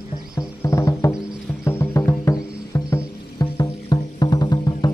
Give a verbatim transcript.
(no speech)